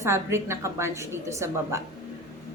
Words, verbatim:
fabric na kabunch dito sa baba.